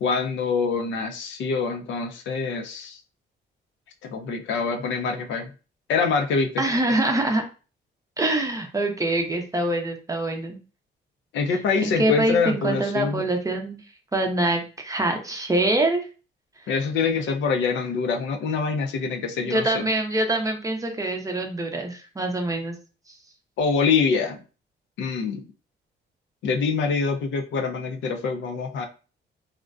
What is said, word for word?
cuándo nació, entonces está complicado, voy a poner Marque, pues. Era Marque, ¿viste? Ok, ok, está bueno, está bueno. ¿En qué país ¿En se qué país encuentra se la encuentra la población? población Panajachel? Mira, eso tiene que ser por allá en Honduras, una, una vaina así tiene que ser, yo Yo no sé. también, yo también pienso que debe ser Honduras, más o menos. O Bolivia. Mm. De Di Marido, Pipe Cuaramangatitero fue, vamos a